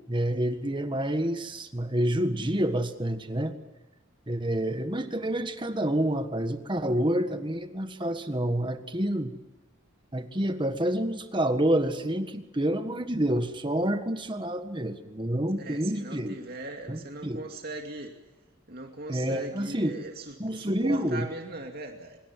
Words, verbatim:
É, ele é mais, é, judia bastante, né? É, mas também vai de cada um, rapaz. O calor também não é fácil, não. Aqui, aqui, rapaz, faz uns calor assim que, pelo amor de Deus, só ar-condicionado mesmo. Não É, se tem não jeito. tiver, você não consegue, não É, assim, consegue su- no suportar frio. mesmo, não, é verdade.